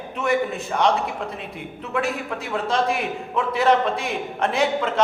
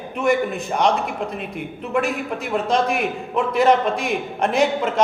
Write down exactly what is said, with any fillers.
तू एक निषाद की पत्नी थी, तू बड़ी ही पतिव्रता थी और तेरा पति अनेक प्रकार